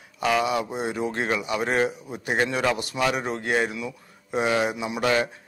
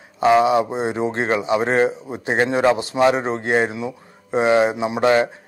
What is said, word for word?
രോഗികൾ അവർ തികഞ്ഞൊരു അപസ്മാര രോഗിയായിരുന്നു. നമ്മുടെ